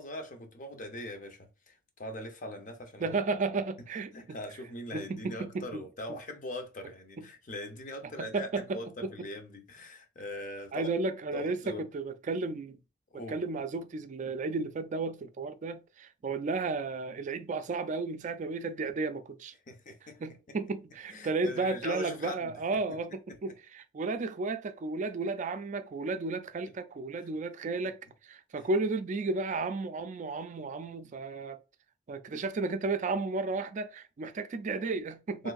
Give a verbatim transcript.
صغير عشان كنت باخد عيدية يا باشا. كنت قاعد ألف على الناس عشان أشوف مين اللي هيديني أكتر وبتاع، وأحبه أكتر يعني. اللي هيديني أكتر هدية أحبه أكتر في الأيام دي. آه عايز طبعا اقول لك انا طبعا لسه كنت سبب. بتكلم أوه. بتكلم مع زوجتي العيد اللي فات دوت في الحوار ده. بقول لها العيد بقى صعب قوي من ساعه ما بقيت ادي عيديه ما كنتش. تلاقيت بقى مش طلع عاوز لك أشوف بقى حد. اه ولاد اخواتك وولاد ولاد عمك وولاد ولاد خالتك وولاد ولاد خالك. فكل دول بيجي بقى عمه عمه عمه عمه ف فاكتشفت انك انت بقيت عمه مره واحده ومحتاج تدي عيديه.